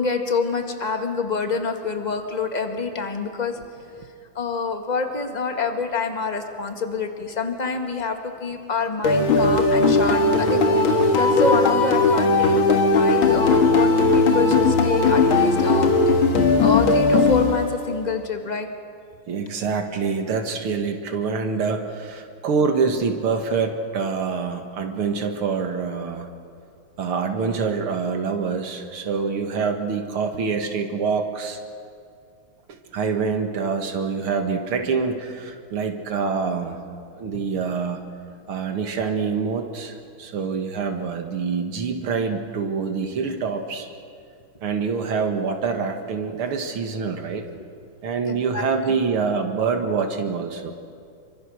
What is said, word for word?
get so much having a burden of your workload every time because uh, work is not every time our responsibility. Sometimes we have to keep our mind calm and sharp. I think that's the one of the advantage why uh, what people should take at least uh, uh, three to four months a single trip, right? Exactly, that's really true. And uh, Korg is the perfect uh, adventure for uh, uh, adventure uh, lovers. So you have the coffee estate walks. I went. Uh, so you have the trekking, like uh, the uh, uh, Nishani Moats. So you have uh, the jeep ride to the hilltops, and you have water rafting. That is seasonal, right? And you have Exactly. the uh, bird watching also.